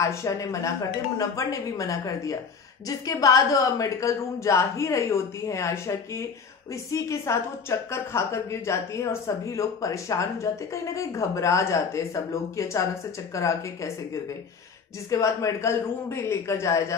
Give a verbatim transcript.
आयशा ने मना कर दिया, मुनव्वर ने भी मना कर दिया, जिसके बाद मेडिकल रूम जा ही रही होती है आयशा की, इसी के साथ वो चक्कर खाकर गिर जाती है और सभी लोग परेशान हो जाते हैं, कहीं ना कहीं घबरा जाते हैं सब लोग कि अचानक से चक्कर आके कैसे गिर गई। जिसके बाद मेडिकल रूम भी लेकर जाया जाता